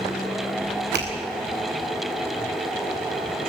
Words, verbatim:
(no speech)